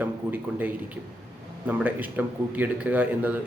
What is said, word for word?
ഇഷ്ടം കൂടിക്കൊണ്ടേയിരിക്കും. നമ്മുടെ ഇഷ്ടം കൂട്ടിയെടുക്കുക എന്നത്